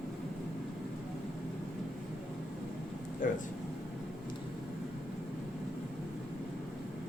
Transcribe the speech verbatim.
Evet.